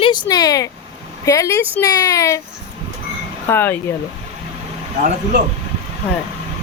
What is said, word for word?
ফেলিস নে ফেলিস নে হ্যাঁ গেল দাঁড়া তুলো হ্যাঁ